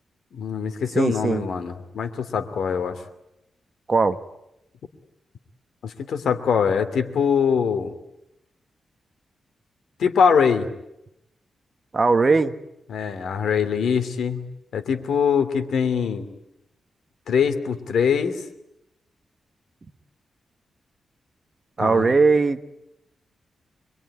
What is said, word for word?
Hum, me esqueci o Sim, nome, sim. mano. Mas tu sabe qual é, eu acho. Qual? Acho que tu sabe qual é. É tipo. Tipo Array. Array? É, Array List. É tipo que tem três por três. Aí, Array.